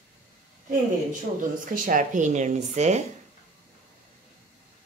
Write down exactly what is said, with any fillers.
Rendelemiş olduğunuz kaşar peynirinizi